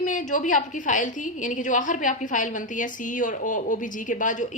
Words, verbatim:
में जो भी आपकी फ़ाइल थी, यानी कि जो आखिर पे आपकी फ़ाइल बनती है सी और ओ बी जी के बाद जो